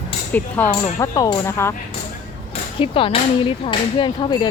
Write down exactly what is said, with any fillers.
ปิดทองหลวงพ่อโตนะคะคลิปก่อนหน้านี้ลิธาเพื่อนๆเข้าไปเดิน